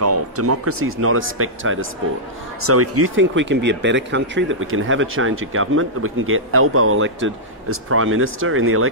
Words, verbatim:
Democracy is not a spectator sport. So if you think we can be a better country, that we can have a change of government, that we can get Albo elected as Prime Minister in the election,